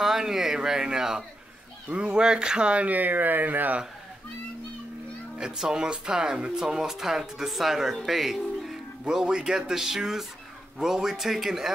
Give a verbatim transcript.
Kanye right now. We wear Kanye right now. It's almost time. It's almost time to decide our fate. Will we get the shoes? Will we take an L?